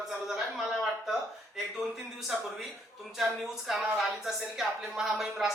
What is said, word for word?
चालू झाला आहे. मला वाटतं एक दोन तीन दिवसापूर्वी तुमच्या न्यूज कानावर आलीच असेल की आपले महामहिम